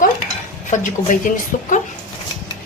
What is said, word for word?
فضي كوبايتين السكر